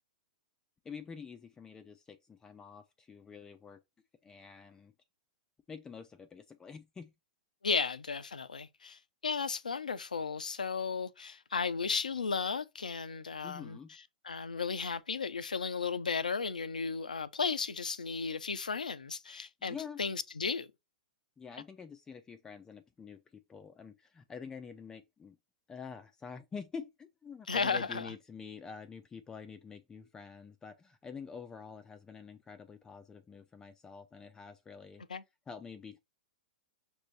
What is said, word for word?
It'd be pretty easy for me to just take some time off to really work and make the most of it, basically. Yeah, definitely. Yeah, that's wonderful. So I wish you luck, and um, Mhm. I'm really happy that you're feeling a little better in your new uh, place. You just need a few friends and p- Yeah. things to do. Yeah, I Yeah. think I just need a few friends and a p new people, and I think I need to make mm, ah, sorry. I think I do need to meet, uh, new people, I need to make new friends, but I think overall it has been an incredibly positive move for myself, and it has really Okay. helped me be